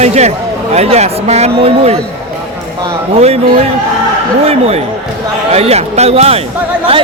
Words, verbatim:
Aja, aja, seman mui mui, mui mui, mui mui, aja, tay vai.